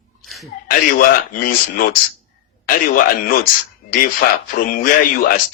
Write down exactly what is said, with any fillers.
Arewa means north. Arewa and north, they far from where you are